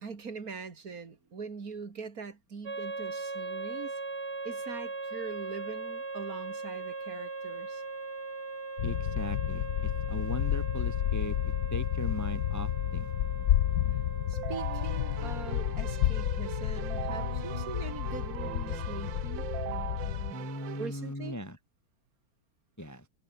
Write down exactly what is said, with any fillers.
I can imagine when you get that deep into a series, it's like you're living alongside the characters. Exactly. It's a wonderful escape. It takes your mind off things. Speaking of escapism, have you seen any good movies lately? Mm, Recently? yeah. Yes.